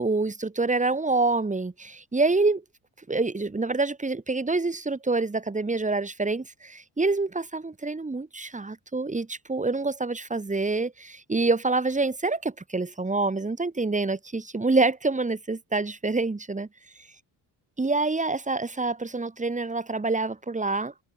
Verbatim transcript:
o instrutor era um homem. E aí ele eh, na verdade eu pe peguei dois instrutores da academia de horários diferentes, e eles me passavam um treino muito chato e, tipo, eu não gostava de fazer, e eu falava: "Gente, será que é porque eles são homens? Eu não tô entendendo aqui que mulher tem uma necessidade diferente, né". E aí a essa essa personal trainer ela trabalhava por lá